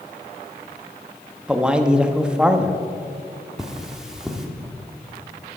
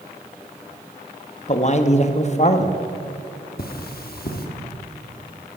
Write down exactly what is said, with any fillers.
But why need I go farther?